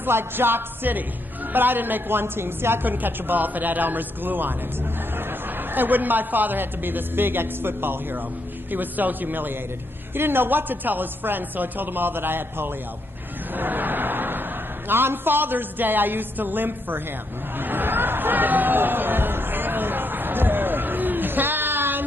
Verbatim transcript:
like Jock City. But I didn't make one team. See, I couldn't catch a ball if it had Elmer's glue on it. And wouldn't my father have to be this big ex-football hero? He was so humiliated. He didn't know what to tell his friends, so I told them all that I had polio. On Father's Day, I used to limp for him.